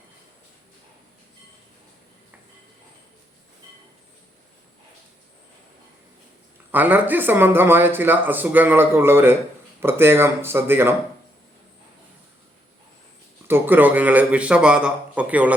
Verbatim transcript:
Allergy സംബന്ധമായ ചില അസുഖങ്ങളൊക്കെ ഉള്ളവർ പ്രത്യേകം ശ്രദ്ധിക്കണം. ത്വക്ക് രോഗങ്ങൾ, വിഷബാധ ഒക്കെയുള്ള